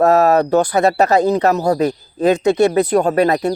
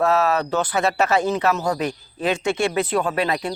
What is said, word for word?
দশ হাজার টাকা ইনকাম হবে, এর থেকে বেশি হবে না। কিন্তু